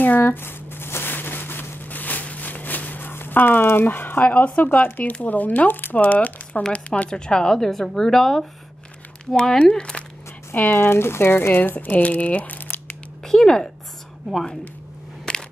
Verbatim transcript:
here. Um, I also got these little notebooks for my sponsor child. There's a Rudolph one, and there is a Peanuts one.